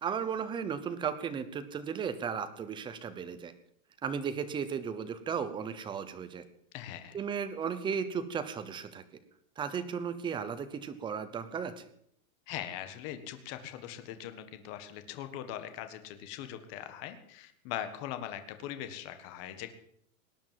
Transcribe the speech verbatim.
আমার মনে হয় নতুন কাউকে নেতৃত্ব দিলে তার আত্মবিশ্বাসটা বেড়ে যায়। আমি দেখেছি এতে যোগাযোগটাও অনেক সহজ হয়ে যায়। হ্যাঁ। টিমের অনেকেই চুপচাপ সদস্য থাকে। তাদের জন্য কি আলাদা কিছু করার দরকার আছে? হ্যাঁ, আসলে চুপচাপ সদস্যদের জন্য কিন্তু আসলে ছোট দলে কাজের যদি সুযোগ দেয়া হয় বা খোলামেলা একটা পরিবেশ রাখা হয় যে